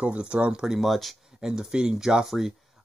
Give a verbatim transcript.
over the throne pretty much and defeating Joffrey